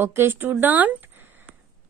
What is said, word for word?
Okay, student.